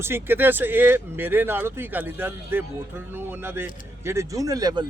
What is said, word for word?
ਤੁਸੀਂ ਕਿਤੇ ਇਹ ਮੇਰੇ ਨਾਲ ਤੁਸੀਂ ਅਕਾਲੀ ਦਲ ਦੇ ਵੋਟਰ ਨੂੰ ਉਹਨਾਂ ਦੇ ਜਿਹੜੇ ਜੂਨੀਅਰ ਲੈਵਲ